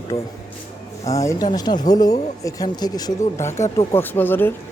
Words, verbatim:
international হলেও এখান থেকে শুধু ঢাকা টু কক্সবাজারের